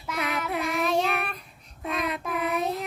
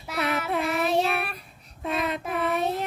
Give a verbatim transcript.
papaya, papaya.